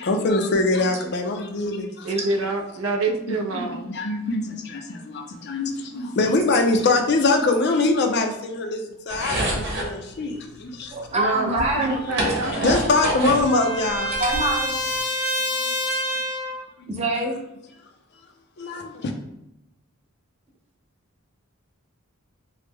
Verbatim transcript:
I'm finna figure it out, cause baby, I'm good. Is it up? No, they still on. Now your princess dress has lots of diamonds as well. Man, we might need to start this up, cause we don't need nobody seeing her listen to our shit. Um, Let's start the room up, y'all. Jay?